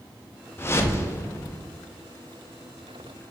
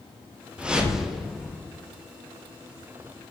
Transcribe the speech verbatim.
(no speech)